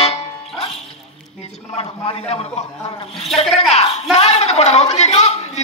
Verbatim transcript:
నేను చెప్పిన మాట ఒక మాట విన్నామనుకో చక్కగా నాన్న కూడా రోజు నీకు